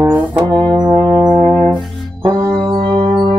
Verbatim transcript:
(no speech)